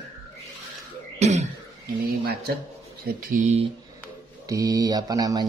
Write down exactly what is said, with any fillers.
Ini macet, jadi di apa namanya